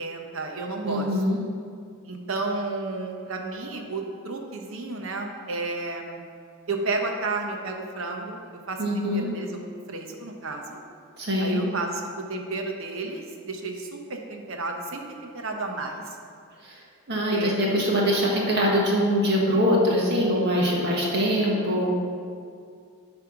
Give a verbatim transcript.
esquenta, eu não gosto. Uhum. Então, pra mim, o truquezinho, né, eh, eu pego a carne, eu pego o frango, eu faço o tempero Uhum. deles, o fresco, no caso. Aí eu Sim. passo o tempero deles, deixo ele super temperado, sempre temperado a mais. Ah, então você E costuma deixar temperado de um dia para o outro, assim, ou mais mais tempo?